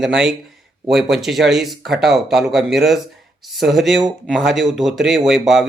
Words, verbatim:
नाईक वय पंचेचाळीस खटाव तालुका मिरज, सहदेव महादेव धोत्रे वय बावीस